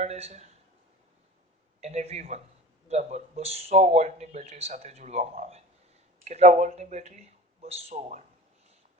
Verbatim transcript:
છે એને વી વન બરાબર બસો વોલ્ટની બેટરી સાથે જોડવામાં આવે. કેટલા વોલ્ટની બેટરી? બસો વોલ્ટ.